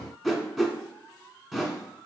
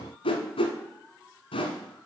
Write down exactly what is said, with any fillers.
(no speech)